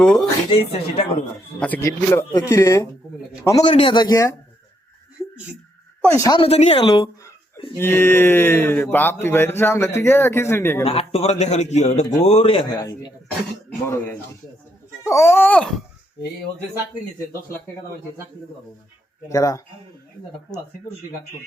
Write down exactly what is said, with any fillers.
আচ্ছা গিফট গুলো কি রে আমাকে নিয়ে দেখিয়ে ওই সামনে তো নিয়ে গেল ইয়ে বাপ কি ভাই সামনে থেকে কিছু নিয়ে গেল আট পরে দেখালে কি হয় ওটা বড় হয় বড় হয়ে ও এই ওদের চাকরি নিতে দশ লাখ টাকা দাম আছে চাকরি দেব না কেরা এটা পুরো সিকিউরিটি গার্ড